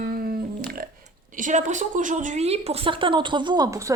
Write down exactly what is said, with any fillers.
j'ai l'impression qu'aujourd'hui, pour certains d'entre vous, hein, pour ceux